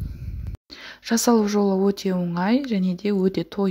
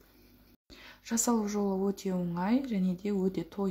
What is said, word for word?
Жасалу жолы өте оңай және де өте